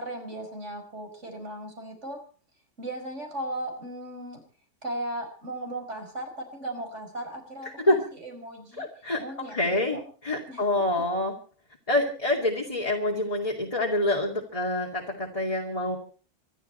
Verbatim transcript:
yang biasanya aku kirim langsung itu, biasanya kalau, mmm, kayak mau ngomong kasar tapi nggak mau kasar, akhirnya aku kasih emoji monyet Oke. gitu. Oh. Oh oh jadi si emoji monyet itu adalah untuk, eee, kata-kata yang mau